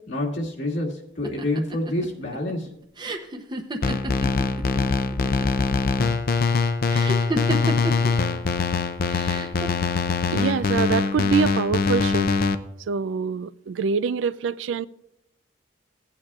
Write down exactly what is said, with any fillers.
not just results, to reinforce this balance. Yes, uh, that could be a powerful shift. So, grading reflection